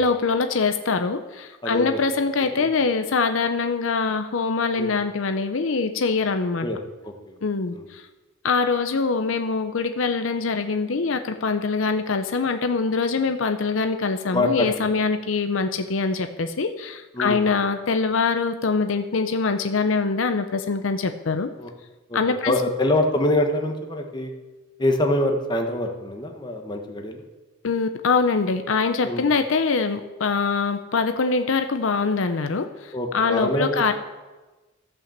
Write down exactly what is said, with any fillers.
లోపలనో చేస్తారు. అదేలెండి. అన్నప్రాసనకైతే సాధారణంగా హోమాలు హ్మ్. ఇలాంటివనేవి చెయ్యరనమాట. చేయరు. ఓకే. హ్మ్. హ్మ్. ఆ రోజు మేము గుడికి వెళ్ళడం జరిగింది. అక్కడ పంతులు గారిని కలిసాం. అంటే ముందు రోజే మేము పంతులు గారిని కలిసాము. ఏ మాట్లాడుకున్నారు. సమయానికి మంచిది అని చెప్పేసి. ఆయన హ్మ్. తెల్లవారు తొమ్మిది నుంచి మంచిగానే ఉంది అన్నప్రాసనకని చెప్పారు. హ్మ్. ఓకే. పొ అన్నప్రాసన తెల్లవారు తొమ్మిది గంటల నుంచి మనకి ఏ సమయం వరకు సాయంత్రం వరకు ఉండిందా మ మంచి గడియలు? హ్మ్. అవునండి. ఆయన హ్మ్. చెప్పిందయితే ఆహ్, పదకొండు వరకు బావుందన్నారు. ఓకే. ఆ లోపల ఒక ఆరు గంటల ఆర్